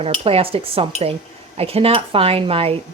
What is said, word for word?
or plastic something. I cannot find my